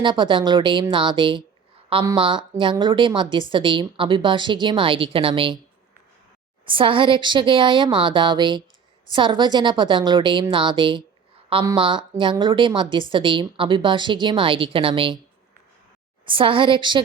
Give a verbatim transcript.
ജനപദങ്ങളുടെയും നാഥേ, അമ്മ ഞങ്ങളുടെ മധ്യസ്ഥതയും അഭിഭാഷകയുമായിരിക്കണമേ. സഹരക്ഷകയായ മാതാവേ, സർവജനപദങ്ങളുടെയും നാഥേ, അമ്മ ഞങ്ങളുടെ മധ്യസ്ഥതയും അഭിഭാഷകയുമായിരിക്കണമേ. സഹരക്ഷ